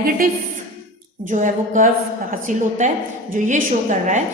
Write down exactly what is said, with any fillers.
negative जो है वो कर्व हासिल होता है, जो ये शो कर रहा है